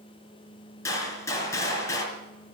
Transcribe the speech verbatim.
(no speech)